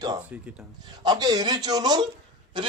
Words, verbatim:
Fikitan. Amge iri chulul